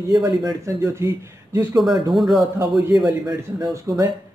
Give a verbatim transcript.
ये वाली मेडिसिन जो थी जिसको मैं ढूंढ रहा था वो ये वाली मेडिसिन है, उसको मैं